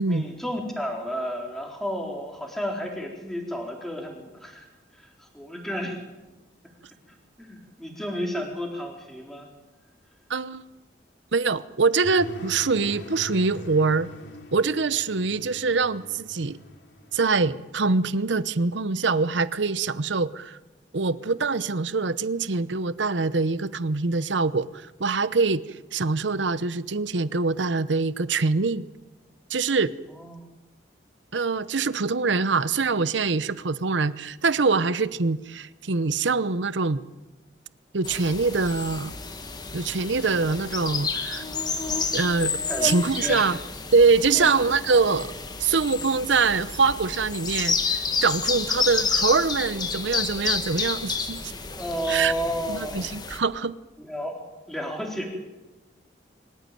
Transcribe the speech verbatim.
嗯，你中奖了，然后好像还给自己找了个很活干，你就没想过躺平吗？嗯，没有，我这个不属于不属于活儿，我这个属于就是让自己在躺平的情况下，我还可以享受，我不但享受了金钱给我带来的一个躺平的效果，我还可以享受到就是金钱给我带来的一个权利，就是哦，呃，就是普通人哈，虽然我现在也是普通人，但是我还是挺挺向往那种有权利的、有权利的那种呃情况感觉下，对，就像那个孙悟空在花果山里面掌控他的猴儿们怎么样怎么样怎么样那种哦，情况。了了解。